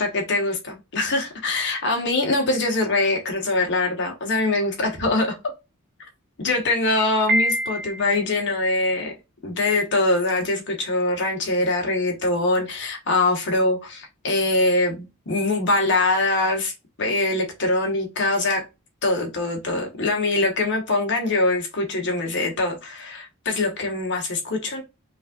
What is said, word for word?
¿Para qué te gusta? A mí, no, pues yo soy re crossover, la verdad. O sea, a mí me gusta todo. Yo tengo mi Spotify lleno de, de todo. O sea, yo escucho ranchera, reggaetón, afro, eh, mu- baladas, eh, electrónica, o sea, todo, todo, todo. A mí lo que me pongan, yo escucho, yo me sé de todo. Pues lo que más escucho.